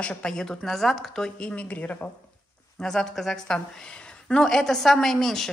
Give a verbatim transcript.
поедут назад, кто эмигрировал назад в Казахстан. Но это самое меньшее,